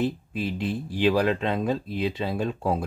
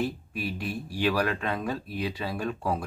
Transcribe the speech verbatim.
P D ये वाला triangle, ये ट्रायंगल कॉन्ग्रुएंट